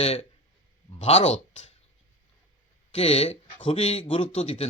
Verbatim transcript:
ভারতকে খুবই গুরুত্ব দিতেন।